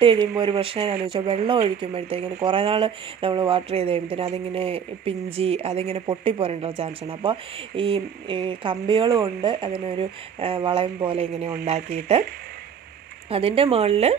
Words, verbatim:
കഴിയുമ്പോൾ ഒരു പ്രശ്നം എന്താണെന്ന് വെച്ചാൽ വെള്ളം ഒഴിക്കുമ്പോഴത്തേക്കിന് കുറേ നാൾ നമ്മൾ വാട്ടർ ചെയ്ത് കഴിയുമ്പോഴത്തേന് അതിങ്ങനെ പിഞ്ചി അതിങ്ങനെ പൊട്ടിപ്പോരേണ്ട ചാൻസ് ഉണ്ട്. അപ്പോൾ ഈ കമ്പികൾ കൊണ്ട് അതിനൊരു വളയം പോലെ ഇങ്ങനെ ഉണ്ടാക്കിയിട്ട് അതിൻ്റെ മുകളിൽ